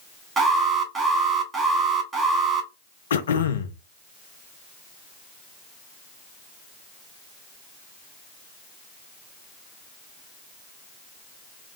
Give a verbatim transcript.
(no speech)